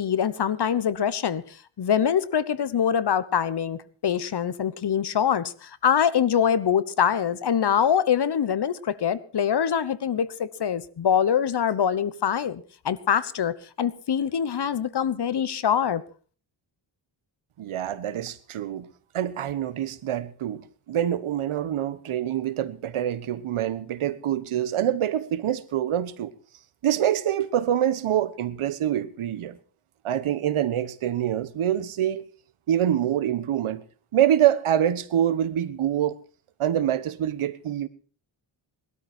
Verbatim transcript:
speed, and sometimes aggression. Women's cricket is more about timing, patience, and clean shots. I enjoy both styles. And now, even in women's cricket, players are hitting big sixes, bowlers are bowling fine and faster, and fielding has become very sharp. Yeah, that is true. And I noticed that too. When women are now training with a better equipment, better coaches, and a better fitness programs too. This makes their performance more impressive every year. I think in the next ten years, we'll see even more improvement. Maybe the average score will be go up and the matches will get even.